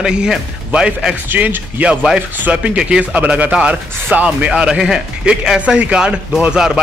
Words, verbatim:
नहीं है। Wife exchange या वाइफ स्वैपिंग के केस अब लगातार सामने आ रहे हैं। एक ऐसा ही कांड दो हज़ार